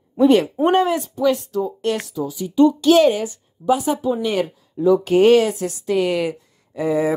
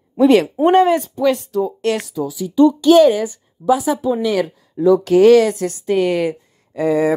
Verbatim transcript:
Muy bien, una vez puesto esto, si tú quieres, vas a poner lo que es este... Eh,